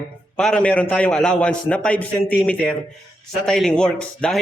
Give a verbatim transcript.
para meron tayong allowance na five centimeter sa tiling works dahil